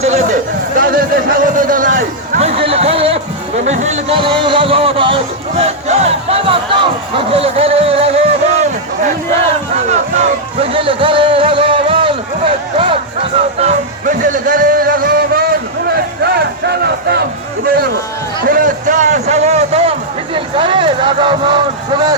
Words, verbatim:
তাদেরকে স্বাগত জানাই। মিছিল করে মিছিল করে রাঘববাদ মিছিল করে রাঘববাদ মিছিল করে রাঘববাদ মিছিল করে রাঘববাদ শুভেচ্ছা স্বাগতম মিছিল করে রাঘববাদ।